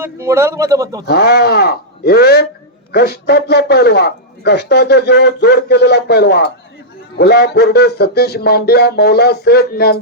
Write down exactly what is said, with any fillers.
हा एक कष्टातला पैलवान, कष्टाच्या जीवावर जोर केलेला पैलवान गुलाब बोर्डे, सतीश मांडिया, मौला शेख,